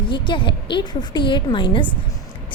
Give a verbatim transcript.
ये क्या है, एट फिफ्टी एट माइनस